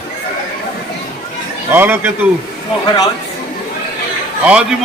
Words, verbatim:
Alo Ketu. Maharaj. Adi